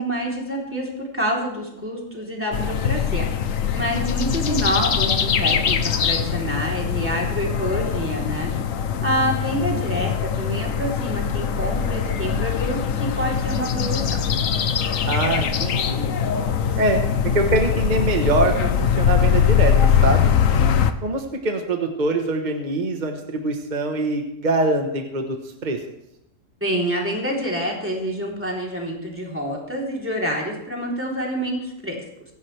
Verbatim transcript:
mais desafios por causa dos custos e da burocracia. Mas muitos inovos com técnicas tradicionais e agroecologia, né? A venda direta também aproxima quem compra de quem produz e quem pode ter uma produção. Ah, entendi. É, é que eu quero entender melhor como funciona a venda direta, sabe? Como os pequenos produtores organizam a distribuição e garantem produtos frescos? Bem, a venda direta exige um planejamento de rotas e de horários para manter os alimentos frescos.